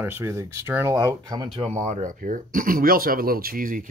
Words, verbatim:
So we have the external out coming to a modder up here. We also have a little cheesy